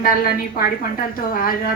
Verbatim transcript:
పంటలని పాడి పంటలతో